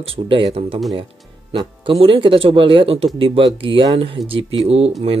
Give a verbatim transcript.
sudah ya teman-teman ya. Nah kemudian kita coba lihat untuk di bagian G P U main